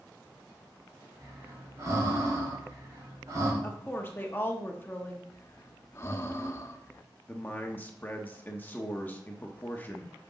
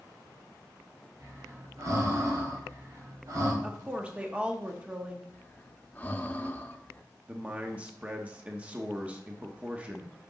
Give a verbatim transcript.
Of course, they all were thrilling. The mind spreads and soars in proportion